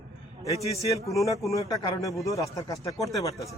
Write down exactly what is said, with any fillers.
এইচইসিএল কোনো না কোনো একটা কারণে বোধহয় রাস্তার কাজটা করতে পারতেছে।